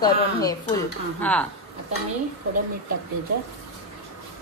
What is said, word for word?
करून हे फुल. हा आता मी थोडं मीठ टाकते. तर